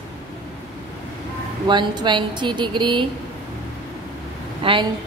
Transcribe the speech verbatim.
one hundred twenty degree and